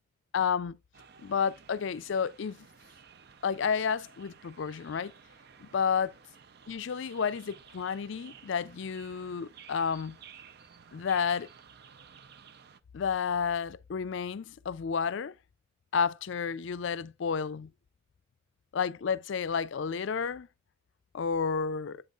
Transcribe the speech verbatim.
Um, but okay, so if like I ask with proportion, right? But usually, what is the quantity that you um, that that remains of water after you let it boil? Like let's say like a liter or